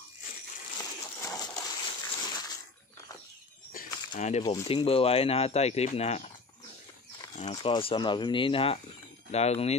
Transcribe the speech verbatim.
เดี๋ยวผมทิ้งเบอร์ไว้นะฮะใต้คลิปนะฮะก็สำหรับคลิปนี้นะฮะดาวตรงนี้